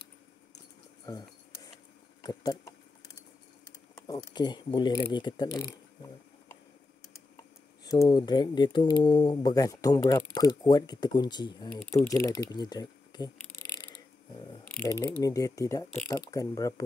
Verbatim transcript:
Ha, ketat. Okey, boleh lagi ketat lagi. So drag dia tu bergantung berapa kuat kita kunci. Ha, itu je lah dia punya drag. Okey. Uh, band neck ni dia tidak tetapkan berapa